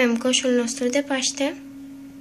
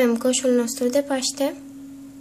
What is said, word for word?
Avem coșul nostru de Paște.